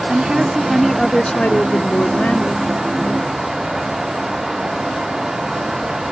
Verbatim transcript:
And has he any other title than Lord Lambeth?